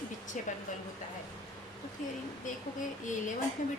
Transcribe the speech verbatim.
विच्छेदन बल होता है। तो फिर देखोगे ये इलेवंथ में भी